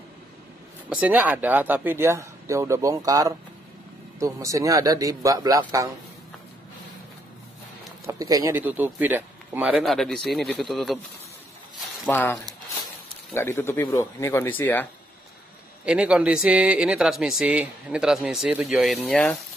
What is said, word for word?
Mesinnya ada, tapi dia dia udah bongkar. Tuh, mesinnya ada di bak belakang. Tapi kayaknya ditutupi deh. Kemarin ada di sini ditutup-tutup. Wah, nggak ditutupi bro. Ini kondisi ya. Ini kondisi, ini transmisi. Ini transmisi itu joinnya.